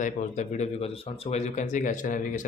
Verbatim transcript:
type of the video we got this one. So as you can see guys, navigation